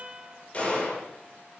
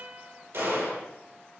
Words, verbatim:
(no speech)